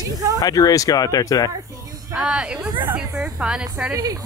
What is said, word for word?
How'd your race go out there today? Uh, it was super fun. It started